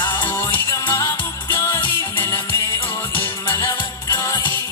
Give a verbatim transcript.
(no speech)